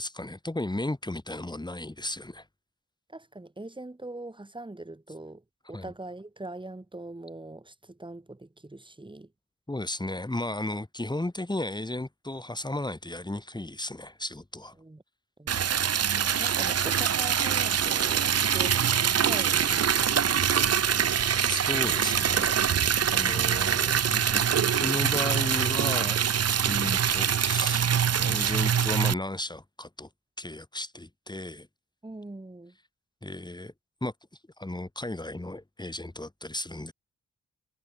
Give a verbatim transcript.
ですかね。特に免許みたいなもんないですよね。確かにエージェントを挟んでると、おはい。互いクライアントも質担保できるし、そうですね。まあ、あの、基本的にはエージェントを挟まないとやりにくいですね、仕事は。うんうん、なんかもうお互い話できちゃうそうですね。あの、僕の場合は、うんと、エージェントはまあ何社かと契約していて、うん、で、まあ、あの、海外のエージェントだったりするんで、